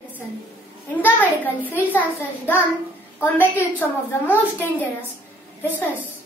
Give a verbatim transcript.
In the medical field, science has done combat with some of the most dangerous diseases.